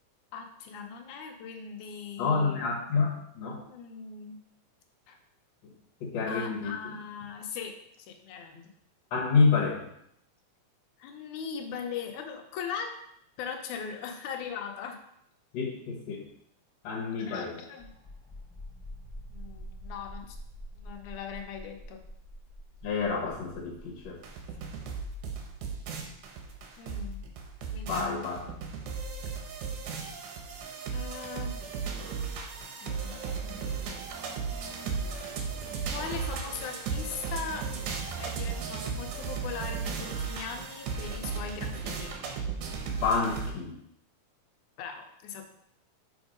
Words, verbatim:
Attila non è, Non quindi... Attila, no? mm, Che ti ah, arrendi? ah, sì, sì, mi arrendo. Annibale. Annibale, eh, con la però c'ero arrivata. Sì, sì, sì. Annibale. Mm, no, non, c- non l'avrei mai detto. Era abbastanza difficile. Mm, Vai, vediamo. vai. Quale famoso artista è diventato molto popolare negli ultimi anni per i suoi graffiti? Banksy. Bravo, esatto.